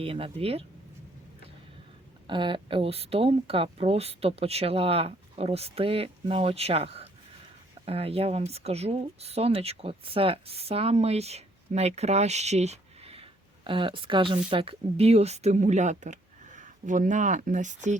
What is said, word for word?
її на двір. Еустомка просто почала рости на очах. Я вам скажу, сонечко – це самий найкращий, скажімо так, біостимулятор. Вона настільки